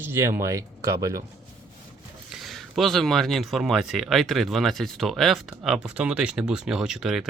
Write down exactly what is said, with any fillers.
ейч ді ем ай кабелю. По сумарній інформації ай три дванадцять сто еф, автоматичний буст в нього чотири